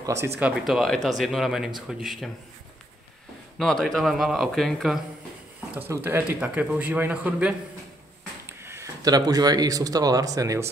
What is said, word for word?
Klasická bytová eta s jednorameným schodištěm. No a tady tahle malá okénka, to jsou ty ety také používají na chodbě. Teda používají i soustava Larsen.